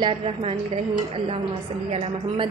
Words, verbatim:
बिस्मिल्लाहिर्रहमानिर्रहीम अल्लाहुम्मा सल्ली अला मुहम्मद